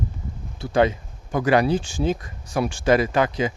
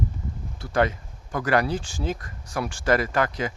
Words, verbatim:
tutaj pogranicznik, są cztery takie